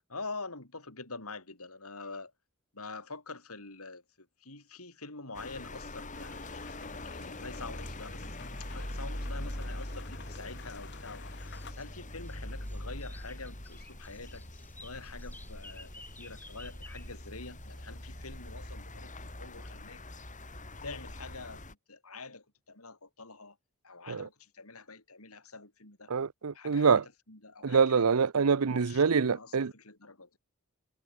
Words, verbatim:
آه، أنا متّفق جدًا معاك جدًا، أنا بافكّر في ال في في في فيلم معيّن أثّر يعني مش أثّر ممكن زي ساعة ونُص ده، بس ساعة ونُص ده مثلًا هيأثّر فيك في ساعتها أو بتاع، بس هل في فيلم خلّاك تغيّر حاجة في أسلوب حياتك، تغيّر حاجة في تفكيرك، تغيّر في حاجة جذرية؟ يعني هل في فيلم وصل بيك لتطوّر خلّاك تعمل حاجة كنت عادة كنت بتعملها تبطّلها، أو عادة آآ ما كنتش بتعملها بقيت تعملها بسبب الفيلم ده، آآ أ حاجة حبيتها لأ، في الفيلم ده، أو لا، حاجة لا، كانت لا، أنا أنا بالنسبة لي مؤثرة لأ، أثّر ال فيك للدرجة دي؟